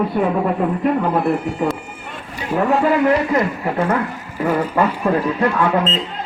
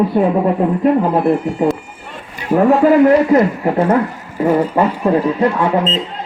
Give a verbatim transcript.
আমাদের কিন্তু লম্বা করে মেরেছেন ঘটনা পাস করে দিচ্ছেন আগামী